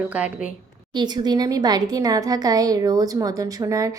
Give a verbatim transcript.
কাটবে। কিছুদিন আমি বাড়িতে না থাকায় রোজ মদন সোনার